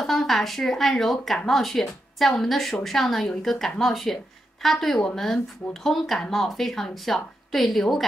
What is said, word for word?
方法是按揉感冒穴，在我们的手上呢有一个感冒穴，它对我们普通感冒非常有效，对流感